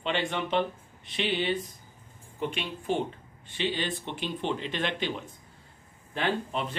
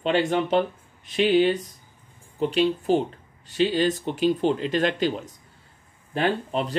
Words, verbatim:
For example, she is cooking food. She is cooking food. It is active voice. Then object